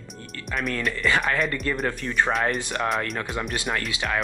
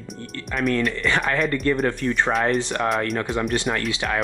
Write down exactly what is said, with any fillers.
I mean, I had to give it a few tries, uh, you know, because I'm just not used to iOS.